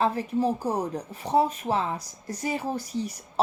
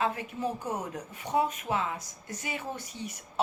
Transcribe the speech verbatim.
avec mon code Françoise zéro six